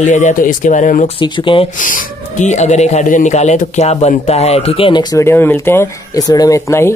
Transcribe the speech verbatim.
लिया जाए तो इसके बारे में हम लोग सीख चुके हैं कि अगर एक हाइड्रोजन निकालें तो क्या बनता है। ठीक है, नेक्स्ट वीडियो में मिलते हैं। इस वीडियो में इतना ही।